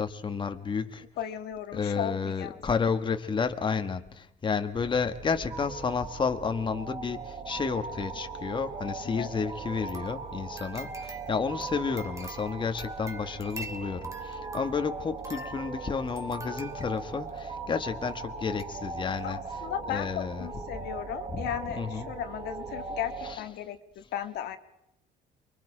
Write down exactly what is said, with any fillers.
organizasyonlar, büyük Bayılıyorum. Şov eee dünyası. koreografiler aynen. Yani böyle gerçekten sanatsal anlamda bir şey ortaya çıkıyor. Hani seyir zevki veriyor insana. Ya onu seviyorum mesela. Onu gerçekten başarılı buluyorum. Ama böyle pop kültüründeki hani o magazin tarafı gerçekten çok gereksiz. Yani Aslında ben de eee onu seviyorum. hı Yani hı. şöyle magazin tarafı gerçekten gereksiz. Ben de